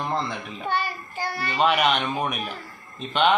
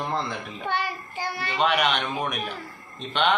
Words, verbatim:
വന്നിട്ടില്ല, വരാനും പോണില്ല. ഇപ്പൊ